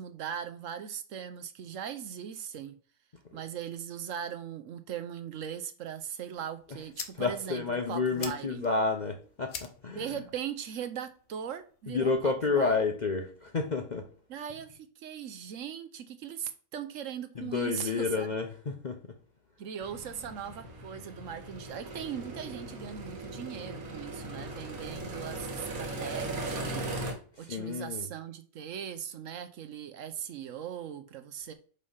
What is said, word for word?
mudaram vários termos que já existem, mas aí eles usaram um termo em inglês para sei lá o que, tipo, por pra exemplo, ser mais gourmetizar, né? De repente, redator virou, virou copywriter. Aí eu fiquei, gente, o que, que eles estão querendo com que doideira, isso? Né? Criou-se essa nova coisa do marketing digital. Aí tem muita gente ganhando muito dinheiro com isso, né? Vendendo as estratégias de otimização Sim. de texto, né? Aquele S E O para você